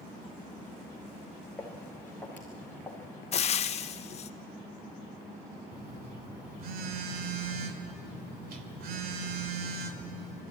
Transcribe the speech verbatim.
(no speech)